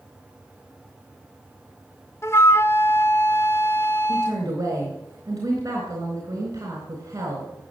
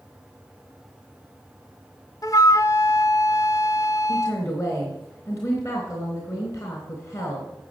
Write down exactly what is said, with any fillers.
He turned away and went back along the green path with Hel,